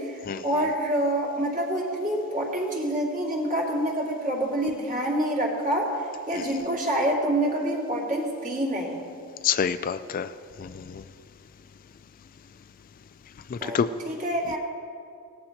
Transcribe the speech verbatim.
हुँ, और अ, मतलब वो इतनी इम्पोर्टेंट चीज़ें थी जिनका तुमने कभी प्रोबेबली ध्यान नहीं रखा या जिनको शायद तुमने कभी इम्पोर्टेंस दी नहीं। सही बात है। हुँ, हुँ, हुँ। मुझे तो ठीक है।